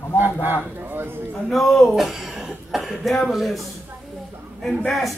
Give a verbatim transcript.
Come on, God. I know the devil is in basket.